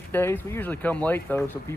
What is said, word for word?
days. We usually come late though, so people